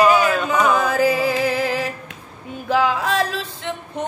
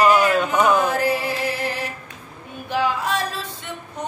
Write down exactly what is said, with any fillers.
मारे गाल उस